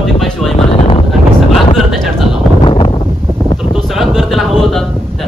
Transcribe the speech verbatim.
शिवाजी महाराजांना कारण की सगळा कर त्याच्यावर चालला होता. तर तो सगळा कर त्याला हवा होता. त्या